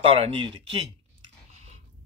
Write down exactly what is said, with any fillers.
thought I needed a key.